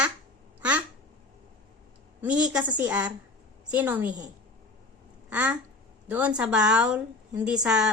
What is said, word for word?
Ha? Mihi ka sa C R? Sino mihi? Ha? Doon sa bowl, hindi sa